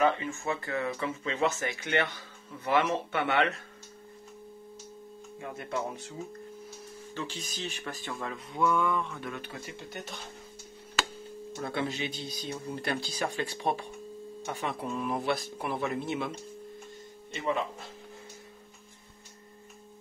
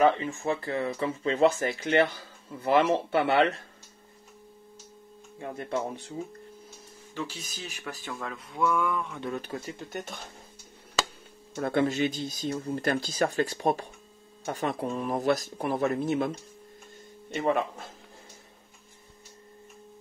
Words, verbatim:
Là, une fois que, comme vous pouvez voir, ça éclaire vraiment pas mal. Regardez par en dessous. Donc ici, je sais pas si on va le voir, de l'autre côté peut-être. Voilà, comme je l'ai dit ici, vous mettez un petit serre-flex propre afin qu'on envoie, qu'on envoie le minimum. Et voilà.